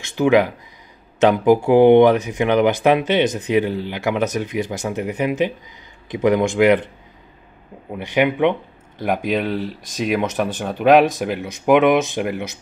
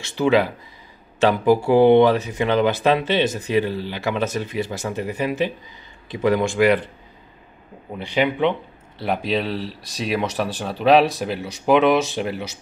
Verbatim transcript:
textura tampoco ha decepcionado bastante, es decir, la cámara selfie es bastante decente. Aquí podemos ver un ejemplo, la piel sigue mostrándose natural, se ven los poros, se ven los